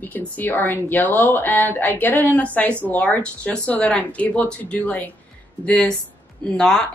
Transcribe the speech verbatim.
you can see are in yellow, and I get it in a size large just so that I'm able to do like this knot